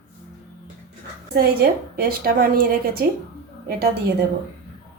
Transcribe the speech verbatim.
এই যে পেস্টটা বানিয়ে রেখেছি এটা দিয়ে দেব।